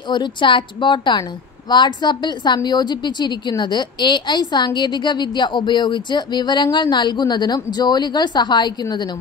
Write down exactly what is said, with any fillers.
ഒരു ചാറ്റ് ബോട്ടാണ്. വാട്സാപ്പിൽ സംയോജിപ്പിച്ചിരിക്കുന്നത് എ ഐ സാങ്കേതിക വിദ്യ ഉപയോഗിച്ച് വിവരങ്ങൾ നൽകുന്നതിനും ജോലികൾ സഹായിക്കുന്നതിനും.